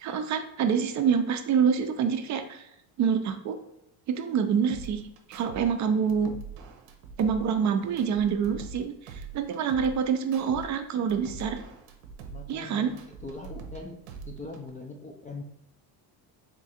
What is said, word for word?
Heeh, kan ada sistem yang pasti lulus itu kan. Jadi kayak menurut aku itu nggak bener sih. Kalau emang kamu emang kurang mampu ya jangan dilulusin. Nanti malah ngerepotin semua orang kalau udah besar. Iya Makanya kan? itulah U N, itulah gunanya U N.